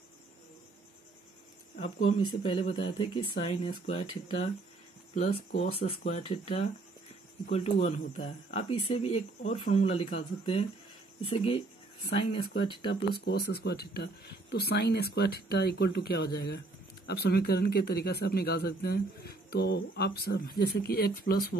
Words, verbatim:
आपको हम इससे पहले बताए थे कि sine square theta plus cos square theta equal to one होता है। आप इससे भी एक और फॉर्मूला निकाल सकते हैं, जैसे कि sine square theta plus cos square theta. तो sine square theta equal to क्या हो जाएगा, आप समीकरण के तरीका से आप निकाल सकते हैं। तो आप सब जैसे कि एक्स प्लस